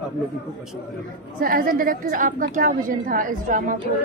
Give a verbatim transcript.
आप लोगों को पसंद आएगा। सर एज एन डायरेक्टर आपका क्या विजन था इस ड्रामा को